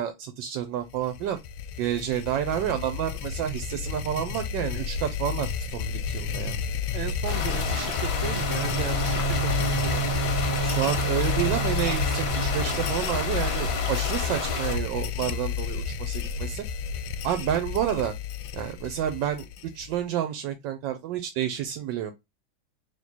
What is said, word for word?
satışlarından falan filan geleceğe dair abi adamlar mesela hissesine falan bak yani üç kat falan arttı son bir iki yılda ya. En son birinci şirket değil mi? Yani yani şirket şu an öyle değil ama yine yüksek üç beşte falan abi yani aşırı saçma yani onlardan dolayı uçması gitmesi. Abi ben bu arada yani mesela ben üç yıl önce almışım ekran kartımı hiç değişesim bile yok.